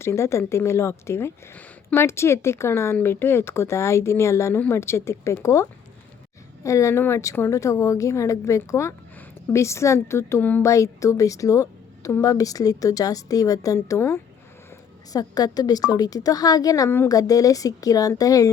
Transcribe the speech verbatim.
ಅದರಿಂದ ತಂತಿ ಮೇಲೂ ಹಾಕ್ತೀವಿ. ಮಡಚಿ ಎತ್ತಿಕ್ಕೋಣ ಅಂದ್ಬಿಟ್ಟು ಎತ್ಕೋತಾ ಇದ್ದೀನಿ. ಎಲ್ಲನೂ ಮಡಚಿ ಎತ್ತಿಕ್ಬೇಕು. ಎಲ್ಲನೂ ಮಡ್ಚ್ಕೊಂಡು ತಗೋಗಿ ಮಡಗಬೇಕು. ಬಿಸಿಲಂತೂ ತುಂಬ ಇತ್ತು. ಬಿಸಿಲು ತುಂಬ ಬಿಸಿಲಿತ್ತು ಜಾಸ್ತಿ. ಇವತ್ತಂತೂ ಸಖತ್ತು ಬಿಸಿಲು ಹೊಡಿತಿತ್ತು. ಹಾಗೆ ನಮ್ಮ ಗದ್ದೆಯಲ್ಲೇ ಸಿಕ್ಕಿರೋ ಅಂತ ಎಳ್ನೀರು